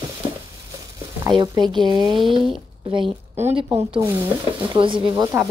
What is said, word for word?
Aí eu peguei, vem um de ponto um, inclusive vou estar